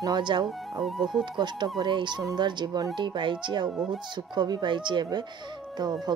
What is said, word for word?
न जाऊ आ बहुत कष्ट पर सुंदर जीवनटी पाई आ बहुत सुख भी पाई एबे तो